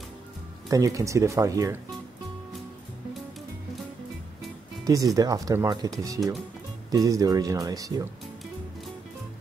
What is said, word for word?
Then you can see the file here. This is the aftermarket S E O. This is the original S E O.